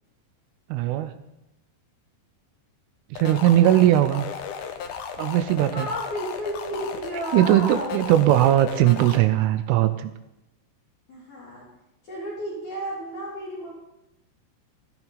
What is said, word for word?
हाँ। फिर उसने निकल लिया होगा। obvious सी बात है। ये तो ये तो ये तो बहुत सिंपल था यार, बहुत सिंपल। हाँ, चलो ठीक है, अब ना मेरी मम्मी